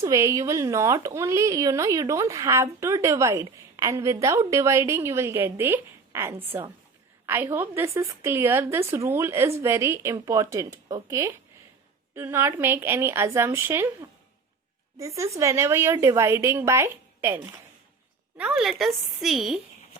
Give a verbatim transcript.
way you will not only, you know, you don't have to divide, and without dividing you will get the answer. I hope this is clear. This rule is very important. Okay, do not make any assumption. This is whenever you're dividing by ten. Now let us see